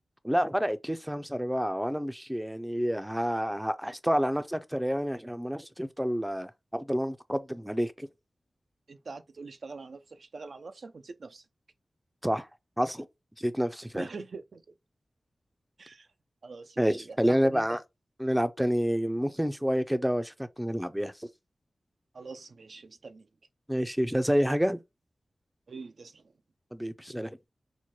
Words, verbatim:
لأ فرقت لسه خمسة أربعة وأنا مش يعني ه ه هاشتغل على نفسي أكتر يعني عشان المنافسة تفضل أفضل وأنا متقدم عليك. أنت قعدت تقول لي اشتغل على نفسك، اشتغل على نفسك ونسيت نفسك. صح، حصل، نسيت نفسي فعلًا. خلاص ماشي، ماشي، خلّينا هنلعب تاني نبقى بقى. نلعب تاني ممكن شوية كده وأشوفك نلعب يعني. خلاص ماشي، مستنيك. ماشي، مش عايز أي حاجة؟ حبيبي تسلم. حبيبي، سلام.